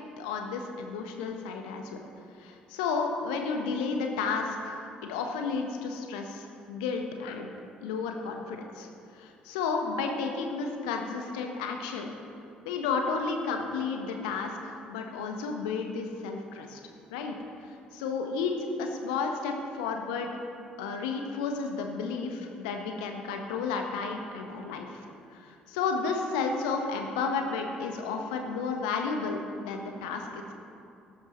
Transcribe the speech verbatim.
on this emotional side as well. So, when you delay the task, it often leads to stress, guilt, and lower confidence. So, by taking this consistent action, we not only complete the task but also build this self trust, right? So, each a small step forward uh, reinforces the belief that we can control our time and our life. So, this sense of empowerment is often more valuable than the task itself.